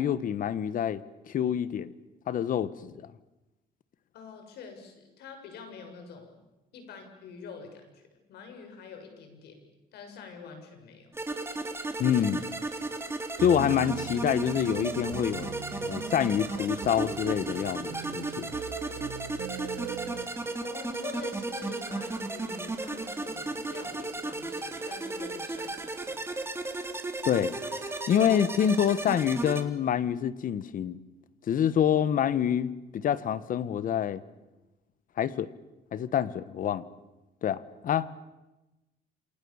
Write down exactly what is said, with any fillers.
又比鳗鱼再 Q 一点，它的肉质啊。哦，确实，它比较没有那种一般鱼肉的感觉，鳗鱼还有一点点，但是鳝鱼完全没有。嗯，所以我还蛮期待，就是有一天会有鳝鱼蒲烧之类的料理出现。对，因为听说鳝鱼跟鳗鱼是近亲，只是说鳗鱼比较常生活在海水还是淡水，我忘了。对啊，啊，